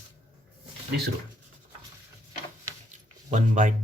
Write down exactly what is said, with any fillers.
तीसरो one by